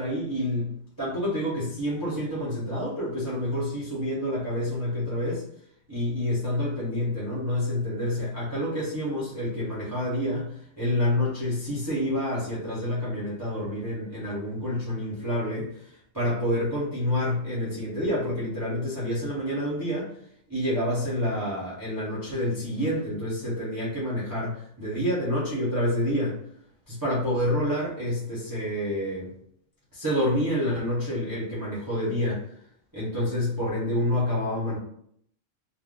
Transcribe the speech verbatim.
y tampoco te digo que cien por ciento concentrado, pero pues a lo mejor sí subiendo la cabeza una que otra vez y, y estando al pendiente, ¿no? No es entenderse. Acá lo que hacíamos, el que manejaba día, en la noche sí se iba hacia atrás de la camioneta a dormir en, en algún colchón inflable para poder continuar en el siguiente día, porque literalmente salías en la mañana de un día y llegabas en la, en la noche del siguiente, entonces se tenía que manejar de día, de noche y otra vez de día. Entonces para poder rolar, este, se, se dormía en la noche el, el que manejó de día, entonces por ende uno acababa